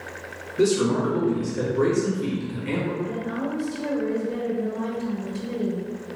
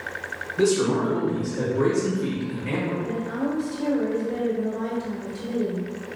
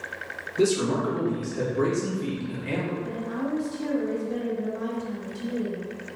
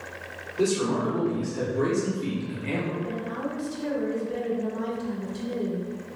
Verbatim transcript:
This remarkable beast had brazen feet and ample. An hour's terror is better than a lifetime of eternity.